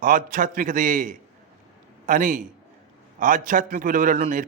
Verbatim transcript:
ఆధ్యాత్మికతయే అని ఆధ్యాత్మిక విలువలను నేర్పి